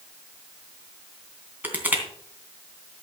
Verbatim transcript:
(no speech)